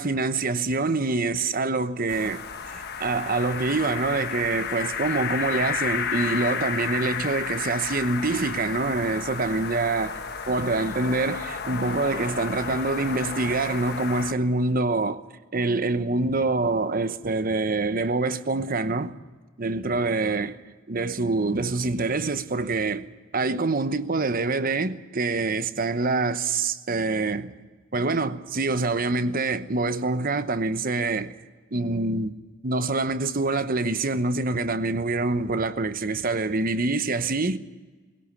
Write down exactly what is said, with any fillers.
financiación y es a lo que a, a lo que iba, ¿no? De que pues cómo, cómo le hacen y luego también el hecho de que sea científica, ¿no? Eso también ya como te da a entender un poco de que están tratando de investigar, ¿no? Cómo es el mundo, el, el mundo este, de, de Bob Esponja, ¿no? Dentro de, de, su, de sus intereses, porque hay como un tipo de D V D que está en las... Eh, pues bueno, sí, o sea, obviamente Bob Esponja también se... Mm, no solamente estuvo en la televisión, ¿no? Sino que también hubieron pues, la colección esta de D V Ds y así.